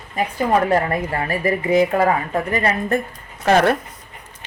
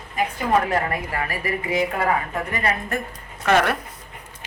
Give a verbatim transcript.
Next model പറയണത് ഇതാണ്. ഇതൊരു ഗ്രേ കളറാണ് കേട്ടോ. അതിൽ രണ്ട് കളറ്